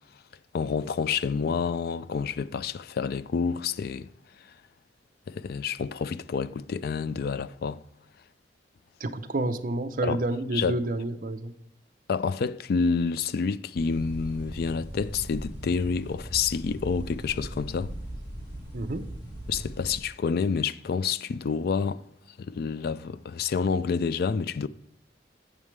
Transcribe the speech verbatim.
en rentrant chez moi, quand je vais partir faire les courses et, et j'en profite pour écouter un, deux à la fois. T'écoutes quoi en ce moment? Enfin, les Alors, derniers, les deux j'a- derniers, par exemple. alors, en fait, le- celui qui me vient à la tête, c'est The Diary of a C E O, quelque chose comme ça. Mhm. Je sais pas si tu connais, mais je pense que tu dois l'av- c'est en anglais déjà, mais tu dois